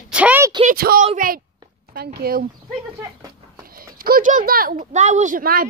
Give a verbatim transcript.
Take it already. Thank you. Take the tip. Good job that that wasn't my